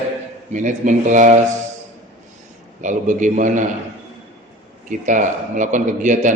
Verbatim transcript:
manajemen kelas, lalu bagaimana kita melakukan kegiatan